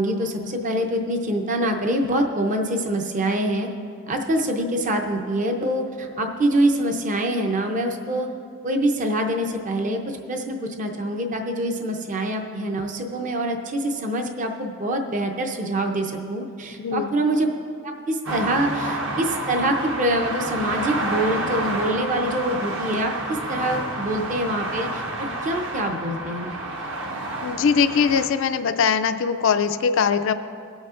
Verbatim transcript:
ये तो सबसे पहले तो इतनी चिंता ना करें, बहुत कॉमन सी समस्याएँ हैं, आजकल सभी के साथ होती है। तो आपकी जो ये समस्याएँ हैं ना, मैं उसको कोई भी सलाह देने से पहले कुछ प्रश्न पूछना चाहूँगी ताकि जो ये समस्याएँ आपकी हैं ना, उसको मैं और अच्छे से समझ के आपको बहुत बेहतर सुझाव दे सकूँ। तो आप थोड़ा मुझे बताइए, आप किस तरह किस तरह की प्र मतलब सामाजिक बोल जो बोलने वाली जो होती है, आप किस तरह बोलते हैं वहाँ पे और क्या-क्या आप बोलते हैं? जी देखिए, जैसे मैंने बताया ना कि वो कॉलेज के कार्यक्रम